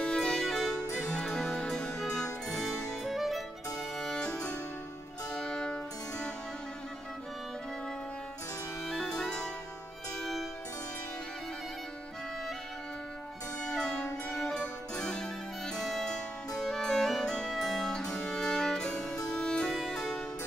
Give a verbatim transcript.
(no speech)